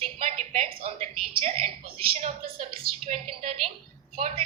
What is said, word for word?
Sigma depends on the nature and position of the substituent in the ring. For the